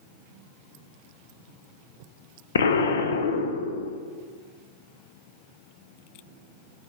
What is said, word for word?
(no speech)